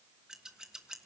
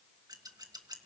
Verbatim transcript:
(no speech)